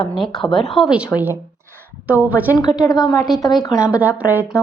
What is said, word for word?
તમને ખબર હોવી જોઈએ। તો વજન ઘટાડવા માટે તમે ઘણા બધા પ્રયત્નો